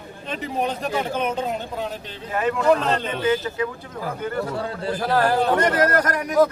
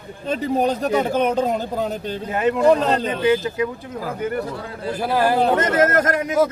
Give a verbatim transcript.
ਇਹ ਡਿਮੋਲਿਸ਼ ਦੇ ਤੁਹਾਡੇ ਕੋਲ ਆਰਡਰ ਹੋਣੇ ਪੁਰਾਣੇ ਪੇ ਵੀ ਉਹ ਨਾਲ ਲੈ ਪੇ ਚੱਕੇ ਮੂੰਹ ਚ ਵੀ ਹੋਣਾ ਦੇ ਦਿਓ ਸਰ ਪੁੱਛਣਾ ਹੈ ਦੇ ਦਿਓ ਸਰ ਇੰਨੇ